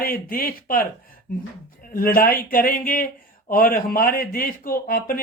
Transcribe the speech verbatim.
देश पर लड़ाई करेंगे और हमारे देश को अपने